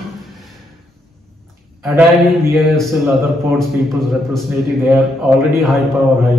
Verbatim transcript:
Adani, V I S L, other ports, people's representative, they are already high power, high